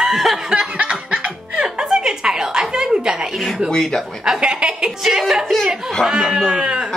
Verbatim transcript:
That's a good title. I feel like we've done that, eating poop. We definitely. Okay. uh,